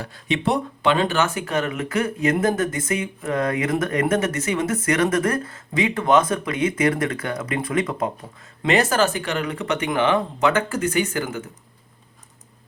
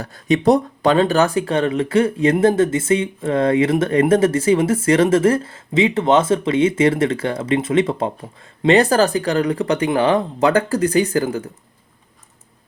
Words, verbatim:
இப்போது பன்னெண்டு ராசிக்காரர்களுக்கு எந்தெந்த திசை இருந்த எந்தெந்த திசை வந்து சிறந்தது வீட்டு வாசற்படியை தேர்ந்தெடுக்க அப்படின்னு சொல்லி இப்போ பார்ப்போம். மேச ராசிக்காரர்களுக்கு பார்த்திங்கன்னா வடக்கு திசை சிறந்தது.